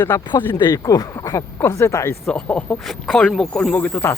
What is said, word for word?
다 포진돼 있고 곳곳에 다 있어. 골목 골목에도 다